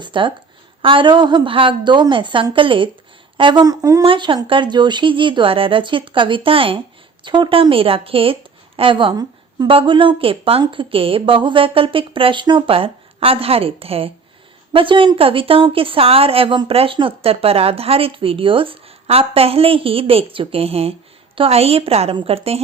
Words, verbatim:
पुस्तक आरोह भाग दो में संकलित एवं उमा शंकर जोशी जी द्वारा रचित कविताएं छोटा मेरा खेत एवं बगुलों के पंख के बहुवैकल्पिक प्रश्नों पर आधारित है। बच्चों, इन कविताओं के सार एवं प्रश्न उत्तर पर आधारित वीडियोस आप पहले ही देख चुके हैं, तो आइए प्रारंभ करते हैं।